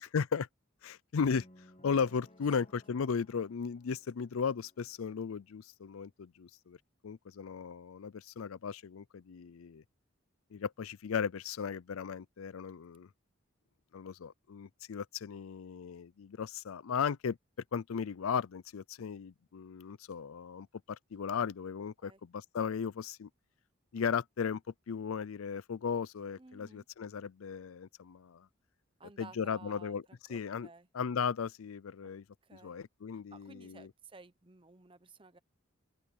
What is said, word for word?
Quindi ho la fortuna in qualche modo di tro di di essermi trovato spesso nel luogo giusto, al momento giusto, perché comunque sono una persona capace comunque di di riappacificare persone che veramente erano in non lo so, in situazioni di grossa ma anche per quanto mi riguarda, in situazioni, mhmm, non so, un po' particolari dove comunque, Okay. ecco, bastava che io fossi di carattere un po' più, come dire, focoso e che la Mh-mh. situazione sarebbe insomma, ehm, peggiorata Andata notevol tranqu sì, an okay. andata sì per i fatti suoi. Okay. Ecco, Ma quindi se quindi sei, mhmm, una persona che